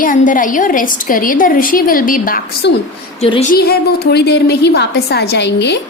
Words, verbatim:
अंदर आइए और रेस्ट करिए, the Rishi will be back soon. जो ऋषि है वो थोड़ी देर में ही वापस आ जाएंगे।